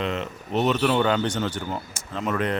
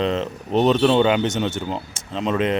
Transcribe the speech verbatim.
ஒவ்வொருத்தரும் ஒரு ஆம்பிஷன் வச்சுருப்போம். நம்மளுடைய